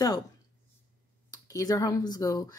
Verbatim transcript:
So kids are homeschooled.